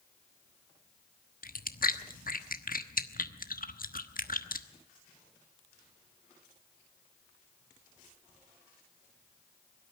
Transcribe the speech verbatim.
(no speech)